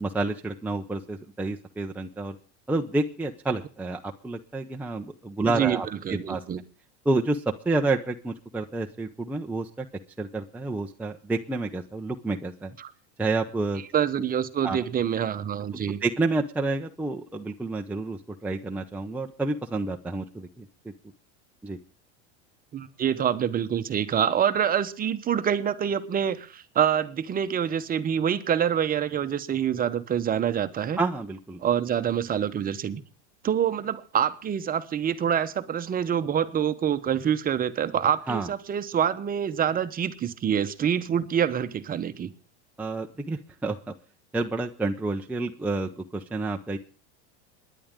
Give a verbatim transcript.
मसाले छिड़कना ऊपर से दही सफ़ेद रंग का और मतलब देख के अच्छा लगता है। आपको लगता है कि हाँ, ब बुला रहा जी, है आपके बिल्कुल, पास में। बिल्कुल। तो जो सबसे ज़्यादा अट्रैक्ट मुझको करता है स्ट्रीट फूड में, वो उसका टेक्सचर करता है, वो उसका देखने में कैसा है, लुक में कैसा है। चाहे आप देखने का ज़रिया उसको हाँ, देखने में हाँ, हाँ, जी। उसको देखने में अच्छा रहेगा तो अ, बिल्कुल मैं ज़रूर उसको ट्राई करना चाहूँगा और तभी पसंद आता है मुझको देखिए स्ट्रीट फूड। जी। हुँ, ये तो आपने बिल्कुल सही कहा और अ, स्ट्रीट फूड कहीं न कहीं अपने अ, दिखने की वज़ह से भी वही कलर वग़ैरह की वज़ह से ही ज़्यादातर जाना जाता है हाँ, हाँ, बिल्कुल। और ज़्यादा मसालों की वज़ह से भी। तो मतलब आपके हिसाब से ये थोड़ा ऐसा प्रश्न है जो बहुत लोगों को कन्फ्यूज़ कर देता है, तो आपके हाँ। हिसाब से स्वाद में ज़्यादा जीत किसकी है, स्ट्रीट फूड की या घर के खाने की? अ, देखिए यार बड़ा कंट्रोवर्शियल अ, क्वेश्चन है आपका ये।